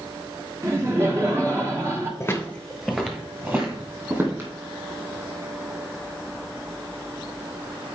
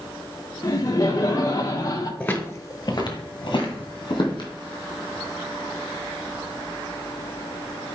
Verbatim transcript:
(no speech)